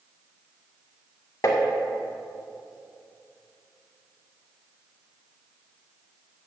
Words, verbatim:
(no speech)